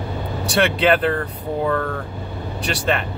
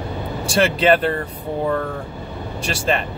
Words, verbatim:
together for just that.